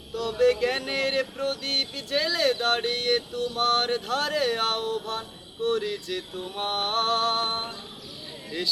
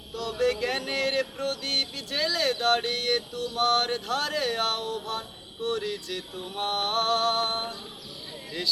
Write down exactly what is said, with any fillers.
তবে জ্ঞানের প্রদীপ জেলে দাঁড়িয়ে তোমার ধারে আহ্বান করি যে তোমার